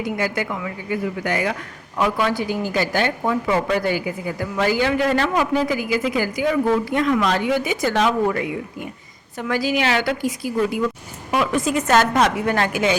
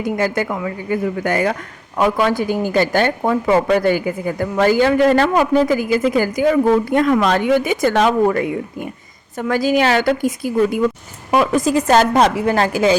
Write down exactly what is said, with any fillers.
Cheating करता है comment करके ज़रूर बताएगा, और कौन चीटिंग नहीं करता है, कौन प्रॉपर तरीके से खेलता है। मरियम जो है ना वो अपने तरीके से खेलती है और गोटियाँ हमारी होती है, चलाव हो रही होती हैं, समझ ही नहीं आ रहा था किसकी गोटी वो। और उसी के साथ भाभी बना के ले आई